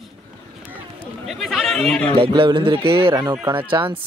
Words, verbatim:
லெக்ல விழுந்திருக்கு, run அவுட்கான chance.